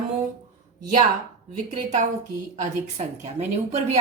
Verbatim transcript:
या विक्रेताओं की अधिक संख्या। मैंने ऊपर भी